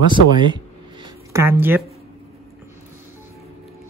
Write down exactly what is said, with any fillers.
ว่าสวยการเย็บ